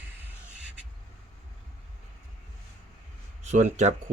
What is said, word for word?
ส่วนจับ